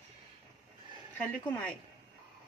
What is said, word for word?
خليكم معايا.